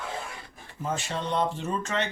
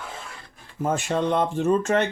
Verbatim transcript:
माशाल्लाह, आप ज़रूर ट्राई